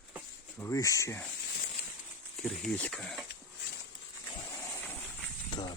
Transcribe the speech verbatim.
вище киргизька. Так,